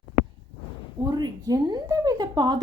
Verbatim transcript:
ஒரு எந்தவித பாது